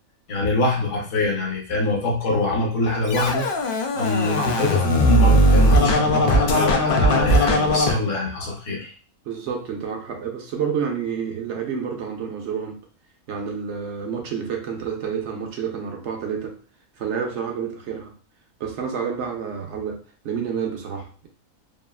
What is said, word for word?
يعني لوحده حرفيًا يعني فاهم، هو فكّر وعمل كل حاجة لوحده بس يالّا يعني حصل خير. بالضبط أنت معاك حق، بس برضه يعني اللاعبين برضه عندهم عذرهم، يعني الماتش اللي فات كان تلاتة تلاتة الماتش ده كان أربعة تلاتة فاللعيبة بصراحة جابت آخرها، بس أنا زعلان بقى على على لامين يامال بصراحة.